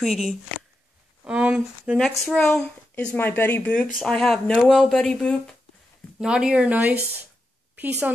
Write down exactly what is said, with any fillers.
Tweety. Um, the next row is my Betty Boops. I have Noel Betty Boop, Naughty or Nice, Peace on